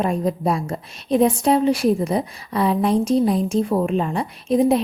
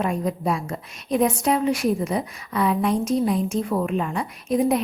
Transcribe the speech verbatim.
Private bank. ഇത് establish ചെയ്തത് nineteen ninety ഫോറിലാണ്. ഇതിൻ്റെ